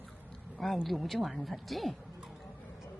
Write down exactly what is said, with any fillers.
아, 우리 오징어 안 샀지?